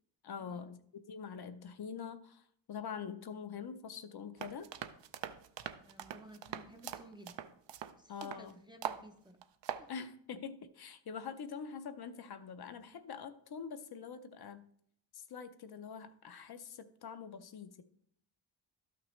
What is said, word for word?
اه دي معلقة طحينة. وطبعا توم مهم، فص توم كده. هو انا بحب التوم جدا، بس انتي اه. بتغامري فيه الصراحه. يبقى حطي توم حسب ما انت حابة بقى. انا بحب اه التوم بس اللي هو تبقى سلايد كده، اللي هو احس بطعمه بسيط.